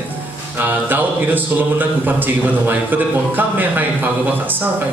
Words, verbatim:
Daud itu Solomon aku pati kita domai. Kau tu pun kami hai pagu bakat siapa?